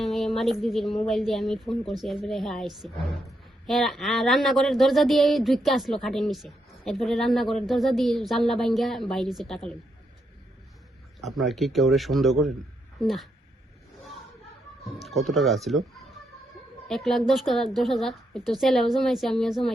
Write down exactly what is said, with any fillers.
মালিক দিদির মোবাইল দিয়ে আমি ফোন করছি, এরপরে হ্যাঁ আইসি। হ্যাঁ রান্নাঘরের দরজা দিয়ে ঢুকে আসলো খাটের নিচে, এরপরে রান্নাঘরের দরজা দিয়ে জানলা ভাঙ্গা বাইরে যে টাকা লই। আপনারা কি কেউ সন্দেহ করেন? না। কত টাকা আছিল? এক লাখ দশ দশ হাজার। তো ছেলেও জমাইছে, আমিও জমাই।